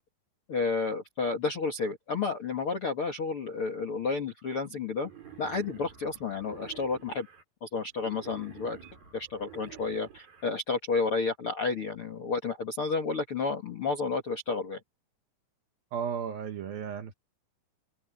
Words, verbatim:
آآ فده شغل ثابت. أمّا لمّا بارجع بقى شغل آآ الأونلاين الfreelancing ده، لأ عادي براحتي أصلًا، يعني أشتغل وقت ما أحب، أصلًا أشتغل مثلًا دلوقتي، أشتغل كمان شوية، أ أشتغل شوية وأريّح، لأ عادي يعني وقت ما أحب، بس أنا زي ما باقول لك إن هو معظم الوقت باشتغله يعني. آه، أيوه، أيوه يعني